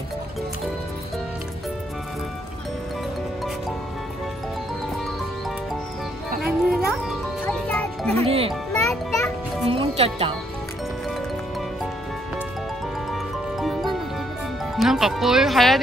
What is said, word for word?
네. 맞다. 뭉쳤다.なんかこういう流行り